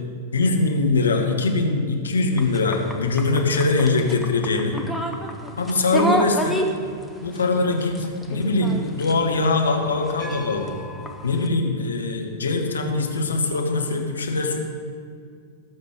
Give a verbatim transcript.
yüz bin lira, iki bin, iki yüz bin lira vücuduna bir şeyler enjekte ettireceğini. Abi sağ bu paralara git, ne bileyim, doğal yağ al, al, al, al. Ne bileyim, e, C vitamini istiyorsan suratına sürekli bir şeyler sür.